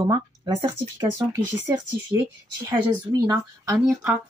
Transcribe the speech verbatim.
هما لا سيرتيفيكاسيون كيجي سيرتيفيي شي حاجه زوينه انيقه